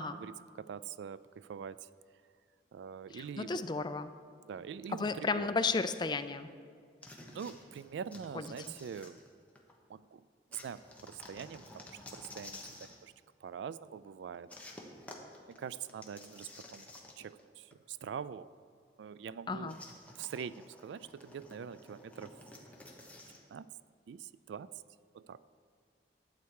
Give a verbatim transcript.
как говорится, покататься, покайфовать. Э, Ну, это Или, здорово. да, или, или А вы прям на внутреннего. большие расстояния Ну, примерно, ходите? знаете, могу- не знаю по расстоянию, потому что по расстоянию всегда немножечко по-разному бывает. Мне кажется, надо один раз потом чекнуть страву. Э, Я могу Ага. в среднем сказать, что это где-то, наверное, километров пятнадцать, десять, двадцать, вот так.